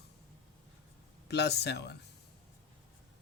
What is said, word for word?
plus seven.